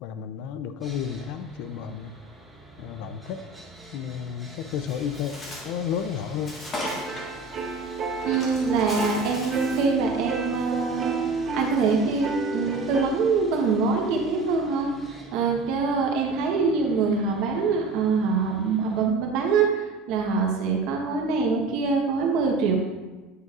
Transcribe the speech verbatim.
và mình nó được có quyền khám chữa bệnh rộng khắp các cơ sở y tế nó lớn nhỏ hơn. Là em khi mà em anh có thể tư vấn từng gói chi tiết hơn không? À, em thấy nhiều người họ bán họ họ bán á, là họ sẽ có gói này gói kia gói mười triệu